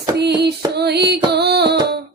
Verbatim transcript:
বিষয় গো